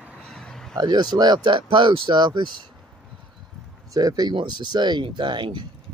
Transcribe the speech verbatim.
I just left that post office. See if he wants to say anything.